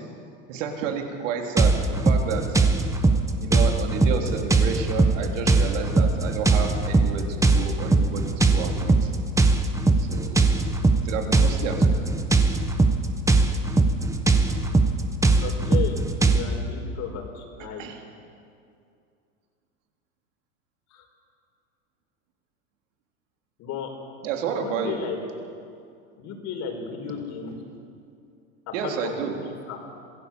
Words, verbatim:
It's actually quite sad. The fact that, you know, on the day of celebration, I just realized that I don't have anywhere to go or anybody to go out with. So, it happened mostly at home. Okay, you are introvert. I But Yeah, so what you about play you? like you play like video games Yes, apart I from do. FIFA.